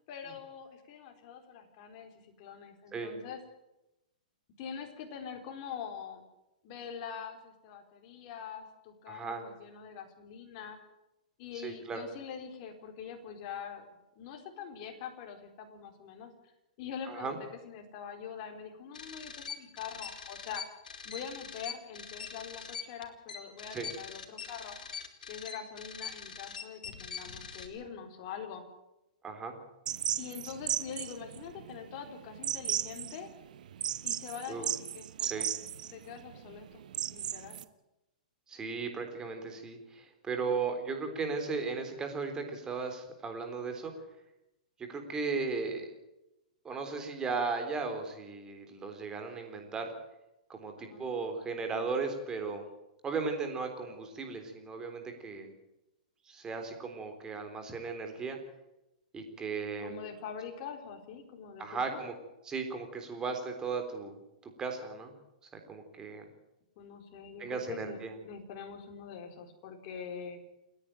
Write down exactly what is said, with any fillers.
Pero es que hay demasiados huracanes y ciclones, Sí. entonces tienes que tener como velas, este, baterías, tu carro, Ajá. pues, lleno de gasolina. Sí, Y yo claro. sí le dije, porque ella, pues, ya no está tan vieja, pero sí está, pues, más o menos. Y yo le Ajá. pregunté que si necesitaba ayuda, y me dijo: "No, no, no, yo tengo mi carro, o sea, voy a meter el Tesla en la cochera, pero voy a Sí. sacar el otro carro, que es de gasolina, en caso de que tengamos que irnos o algo". Ajá. Y entonces, pues, yo digo, imagínate tener toda tu casa inteligente y se va la Uf, luz, ¿y qué? O sea, sí. te quedas obsoleto, literal. Sí, prácticamente sí. Pero yo creo que en ese en ese caso, ahorita que estabas hablando de eso, yo creo que o no sé si ya haya o si los llegaron a inventar como Ajá. tipo generadores, pero obviamente no a combustible, sino obviamente que sea así como que almacene energía y que ¿Como de fábricas o así, como de Ajá, Tesla? como sí, como que subaste toda tu tu casa, ¿no? O sea, como que Pues, no sé, yo creo tengas que sí energía. necesitaríamos uno de esos, porque